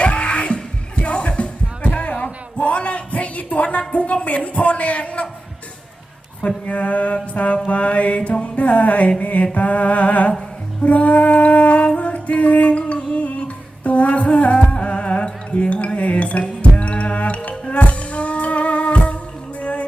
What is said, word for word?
เดี๋ยวไม่ใช่เหรอพอแล้วแค่อีตัวนั้นกูก็เหม็นพอแรงแล้วคนงามสาวไว้จงได้เมตตารักจริงตัวข้าที่ให้สัญญาลักน้อง